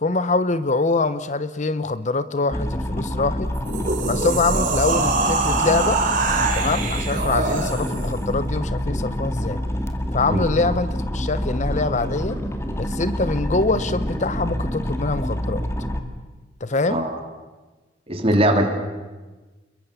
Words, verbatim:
فهم حاولوا يبيعوها ومش عارف ايه، المخدرات راحت، الفلوس راحت. بس هم عملوا في الاول فكرة لعبة، تمام، عشان كانوا عايزين يصرفوا المخدرات دي ومش عارفين يصرفوها ازاي. فعملوا اللعبة انت تخشها كأنها لعبة عادية، بس انت من جوه الشوب بتاعها ممكن تطلب منها مخدرات. انت فاهم؟ اسم اللعبة